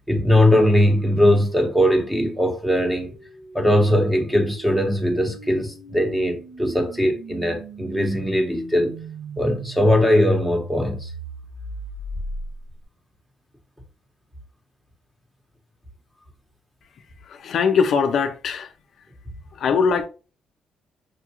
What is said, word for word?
It not only improves the quality of learning but also equips students with the skills they need to succeed in an increasingly digital world. So, what are your more points? Thank you for that. I would like